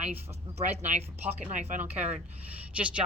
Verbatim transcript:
knife, a bread knife, a pocket knife, I don't care, and just